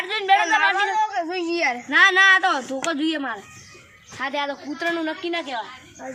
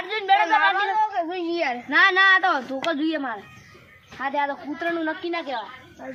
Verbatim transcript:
ના ના આ તો ધોકો જોઈએ મારે. હા તે આ તો કૂતરાનું નક્કી ના કહેવાય.